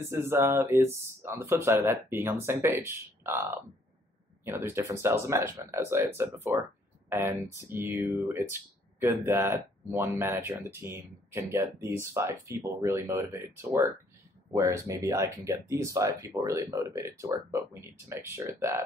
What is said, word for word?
This is, uh, is on the flip side of that, being on the same page. Um, you know, there's different styles of management, as I had said before, and you, it's good that one manager on the team can get these five people really motivated to work, whereas maybe I can get these five people really motivated to work, but we need to make sure that